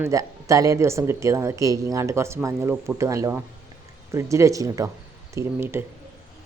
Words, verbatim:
തലേ ദിവസം കിട്ടിയതാണ്. കേക്കിങ്ങാണ്ട് കുറച്ച് മഞ്ഞൾ ഉപ്പിട്ട് നല്ലോണം ഫ്രിഡ്ജിൽ വെച്ചിന് കേട്ടോ തിരുമ്മിയിട്ട്.